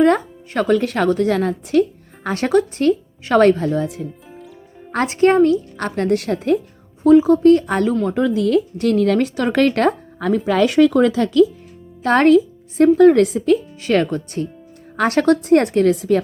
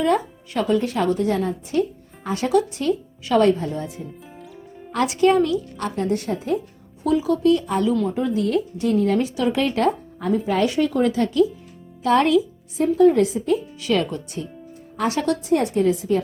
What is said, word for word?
বন্ধুরা সকলকে স্বাগত জানাচ্ছি। আশা করছি সবাই ভালো আছেন। আজকে আমি আপনাদের সাথে ফুলকপি আলু মটর দিয়ে যে নিরামিষ তরকারিটা আমি প্রায়শই করে থাকি তারই সিম্পল রেসিপি শেয়ার করছি। আশা করছি আজকের রেসিপি